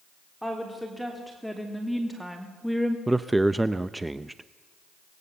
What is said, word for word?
I would suggest that in the meantime we rem- But affairs are now changed.